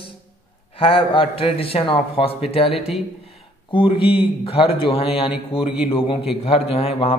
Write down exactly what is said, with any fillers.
Have a tradition of hospitality. Coorgi घर जो हैं यानी कूर्गी लोगों के घर जो हैं वहाँ